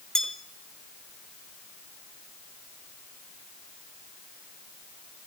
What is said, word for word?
(no speech)